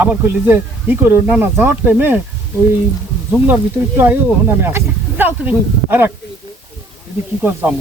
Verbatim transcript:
আবার কইলি যে ই করে না না যাওয়ার টাইমে ওই জুমলার ভিতরে একটু আইও ওখানে আমি আসি। আরে কি করতাম